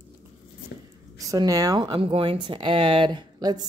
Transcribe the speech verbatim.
So now I'm going to add, let's